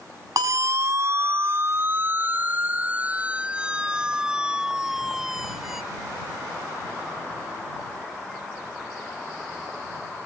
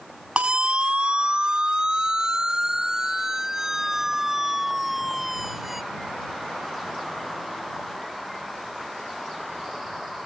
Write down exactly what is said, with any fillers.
(no speech)